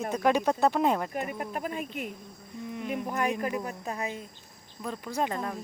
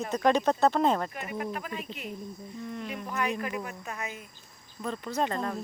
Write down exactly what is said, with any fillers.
इथं कडीपत्ता पण आहे वाटतं. कडीपत्ता पण आहे की, लिंबू आहे, कडीपत्ता आहे, भरपूर झाडं लावली.